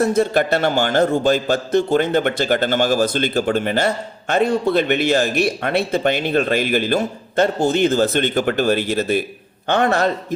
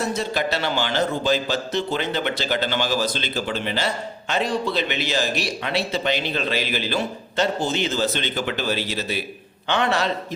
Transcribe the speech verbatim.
Passenger கட்டணமான ரூபாய் பத்து குறைந்தபட்ச கட்டணமாக வசூலிக்கப்படும் என அறிவிப்புகள் வெளியாகி அனைத்து பயணிகள் ரயில்களிலும் தற்போது இது வசூலிக்கப்பட்டு வருகிறது. ஆனால்